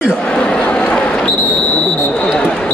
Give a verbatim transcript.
다